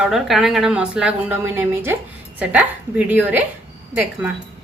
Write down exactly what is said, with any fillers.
Powder काଣା काଣା मसला गुंड मुई नेमी जे सेटा वीडियो रे देखमा।